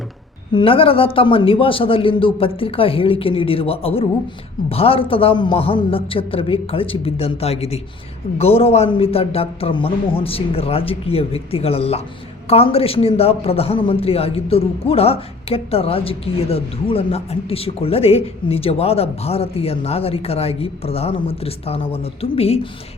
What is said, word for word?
ನಗರದ ತಮ್ಮ ನಿವಾಸದಲ್ಲಿಂದು ಪತ್ರಿಕಾ ಹೇಳಿಕೆ ನೀಡಿರುವ ಅವರು, ಭಾರತದ ಮಹಾನ್ ನಕ್ಷತ್ರವೇ ಕಳಚಿ ಬಿದ್ದಂತಾಗಿದೆ. ಗೌರವಾನ್ವಿತ ಡಾಕ್ಟರ್ ಮನಮೋಹನ್ ಸಿಂಗ್ ರಾಜಕೀಯ ವ್ಯಕ್ತಿಗಳಲ್ಲ. ಕಾಂಗ್ರೆಸ್ನಿಂದ ಪ್ರಧಾನಮಂತ್ರಿ ಆಗಿದ್ದರೂ ಕೂಡ ಕೆಟ್ಟ ರಾಜಕೀಯದ ಧೂಳನ್ನು ಅಂಟಿಸಿಕೊಳ್ಳದೆ ನಿಜವಾದ ಭಾರತೀಯ ನಾಗರಿಕರಾಗಿ ಪ್ರಧಾನಮಂತ್ರಿ ಸ್ಥಾನವನ್ನು ತುಂಬಿ